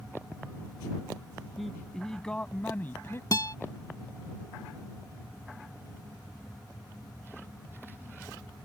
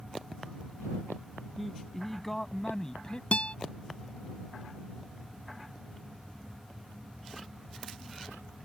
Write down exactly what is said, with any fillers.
He, he got money. Pip.